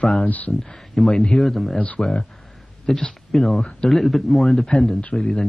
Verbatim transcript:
France, and you mightn't hear them elsewhere. They just, you know, they're a little bit more independent, really, than